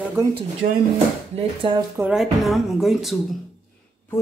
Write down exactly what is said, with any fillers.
You are going to join me later, because right now I'm going to